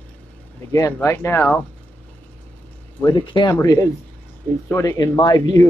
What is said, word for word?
And again, right now, where the camera is, is sort of, in my view,